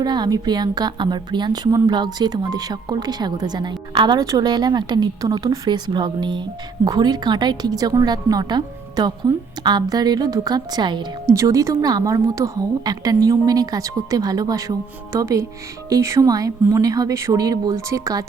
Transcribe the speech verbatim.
আমি প্রিয়াঙ্কা, আমার প্রিয়ান সুমন ব্লগসে তোমাদের সকলকে স্বাগত জানাই। আবারও চলে এলাম একটা নিত্য নতুন ফ্রেশ ব্লগ নিয়ে। ঘড়ির কাঁটায় ঠিক যখন রাত নটা তখন আবদার এলো দু কাপ চায়ের। যদি তোমরা আমার মতো হও, একটা নিয়ম মেনে কাজ করতে ভালোবাসো, তবে এই সময় মনে হবে শরীর বলছে কাজ